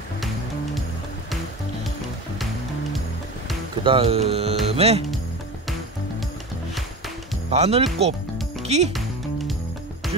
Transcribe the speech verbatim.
그 다음에 바늘꼽기